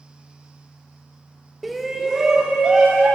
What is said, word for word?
(no speech)